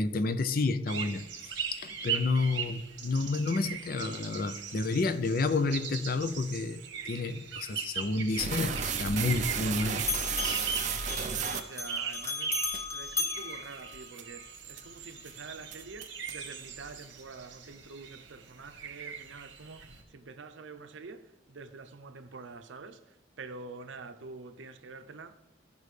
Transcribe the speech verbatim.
Evidentemente sí está buena, pero no, no, no me senté, la verdad. Debería, debería volver a intentarlo porque tiene, o sea, según dicen, está muy, muy buena. O sea, además es que es un poco rara, tío, porque es como si empezara la serie desde mitad de temporada, no te introduce personajes ni nada, es como si empezaras a ver una serie desde la segunda temporada, ¿sabes? Pero nada, tú tienes que vértela